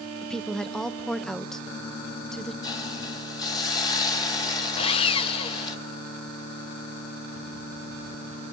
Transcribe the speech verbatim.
People had all poured out to the...